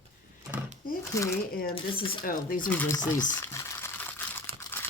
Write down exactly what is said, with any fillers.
Okay, and this is, oh, these are just these